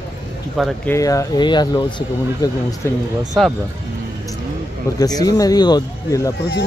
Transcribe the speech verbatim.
para que ella, ella lo, se comunique con usted en WhatsApp. Mm, porque sí me dijo, la próxima